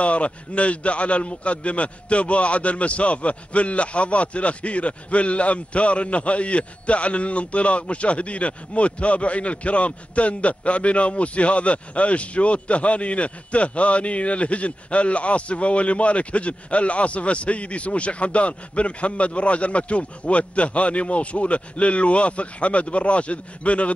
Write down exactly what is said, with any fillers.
نجد على المقدمة، تباعد المسافة في اللحظات الأخيرة في الأمتار النهائية. تعلن الانطلاق مشاهدينا متابعينا الكرام، تندفع بناموس هذا الشوط. تهانينا تهانينا لهجن العاصفة ولمالك هجن العاصفة سيدي سمو الشيخ حمدان بن محمد بن راشد المكتوم، والتهاني موصولة للواثق حمد بن راشد بن